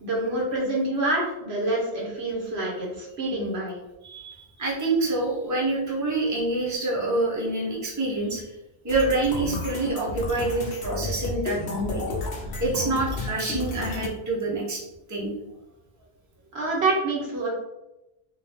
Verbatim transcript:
The more present you are, the less it feels like it's speeding by. I think so. When you're truly engaged uh, in an experience, your brain is fully occupied with processing that moment. It's not rushing ahead to the next thing. Uh, that makes a lot